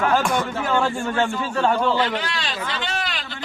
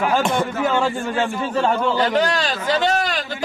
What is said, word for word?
حتى في راجل مجال مش انت اللي حتقول الله يبارك.